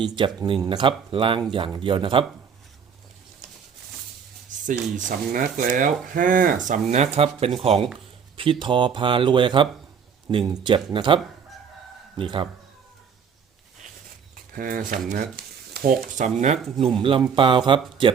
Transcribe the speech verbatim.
มีเจ็ดหนึ่งนะครับล่างอย่างเดียวนะครับสี่สำนักแล้วห้าสำนักครับเป็นของพี่ทอพารวยครับหนึ่งเจ็ดนะครับนี่ครับห้าสำนักหกสำนักหนุ่มลำปาวครับเจ็ด